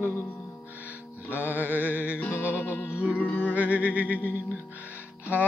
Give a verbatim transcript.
like the rain.